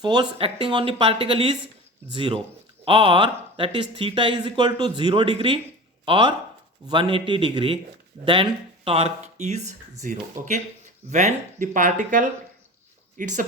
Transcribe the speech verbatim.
force acting on the particle is zero, or that is theta is equal to zero degree or one hundred eighty degree, then torque is zero. Okay, when the particle, it's a